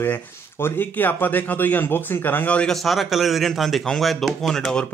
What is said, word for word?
है। और एक की आप देखा तो ये अनबॉक्सिंग करांगा और एक सारा कलर वेरिएंट थाने दिखाऊंगा। दो फोन है और